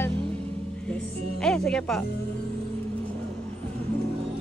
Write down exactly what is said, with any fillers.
Eh, sige po.